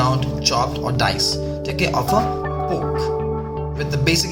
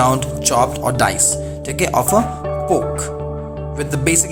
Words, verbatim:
round, chopped or diced. Take care of a pork with the basic